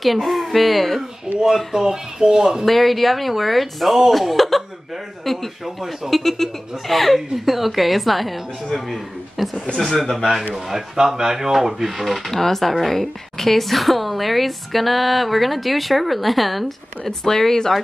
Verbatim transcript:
fifth. What the fuck? Larry, do you have any words? No, this is embarrassing. I don't want to show myself right now. That's not me. Okay, it's not him. This isn't me. It's okay. This isn't the manual. I thought manual would be broken. Oh, is that right? Okay, so Larry's gonna, we're gonna do Sherbetland. It's Larry's art